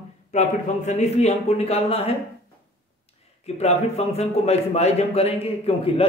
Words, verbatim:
profit function इसलिए हमको निकालना है कि प्रॉफिट फंक्शन को मैक्सिमाइज हम करेंगे, क्योंकि